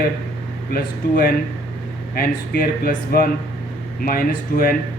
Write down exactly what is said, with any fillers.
plus two n, n square plus one minus two n